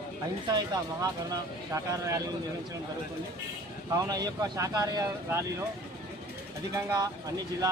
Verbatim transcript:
అహింసాయుత మహాధరణ శాకాహార ర్యాలీని నిర్వహించడం జరుగుతుంది. కావున ఈ యొక్క శాకాహార ర్యాలీలో అధికంగా అన్ని జిల్లా